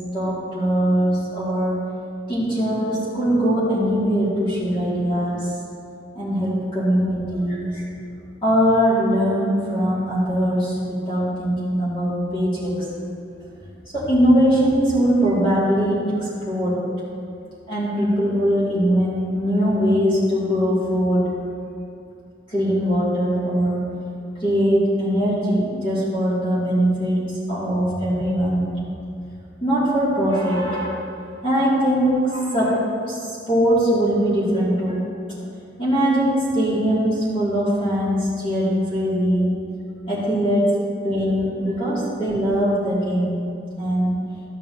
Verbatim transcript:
doctors, or teachers could go anywhere to share ideas and help communities or learn from others without thinking about paychecks. So innovations will probably explode and people will invent new ways to grow food, clean water, or create energy just for the benefits of everyone, not for profit. And I think sub- sports will be different too. Imagine stadiums full of fans cheering freely, athletes playing because they love the game, and